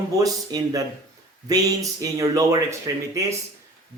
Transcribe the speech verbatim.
thrombus in the veins in your lower extremities.